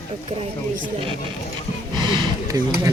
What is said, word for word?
अकरा वीसला